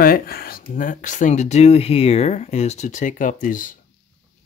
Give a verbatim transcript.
Alright, next thing to do here is to take up these